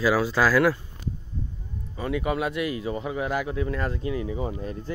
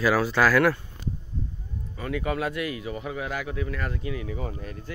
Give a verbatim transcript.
आउँछ थाहा छैन अनि कमला चाहिँ हिजो भर्खर गएर आएको त्यही पनि आज किन हिँडेको भन्दाखेरि चाहिँ